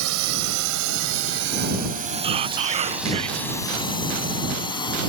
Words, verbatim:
That's okay.